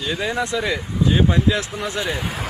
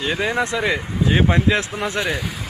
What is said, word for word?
ఏదైనా సరే, ఏ పని చేస్తున్నా సరే